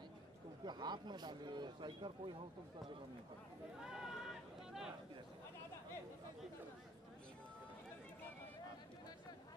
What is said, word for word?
क्योंकि हाथ में डालिए, स्ट्राइकर कोई हो तो उसका जगह नहीं करता।